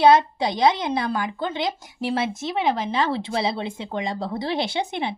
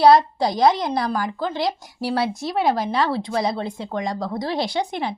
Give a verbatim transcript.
ತಯಾರಿಯನ್ನ ಮಾಡಿಕೊಂಡ್ರೆ ನಿಮ್ಮ ಜೀವನವನ್ನು ಉಜ್ವಲಗೊಳಿಸಿಕೊಳ್ಳಬಹುದು. ಯಶಸ್ಸಿನ